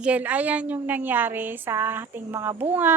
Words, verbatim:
Ayan yung nangyari sa ating mga bunga.